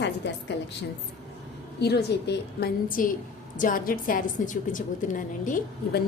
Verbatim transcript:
Sajida's collections. ఈరోజైతే మంచి georgette శారీస్ని చూపించబోతున్నానండి. ఇవన్నీ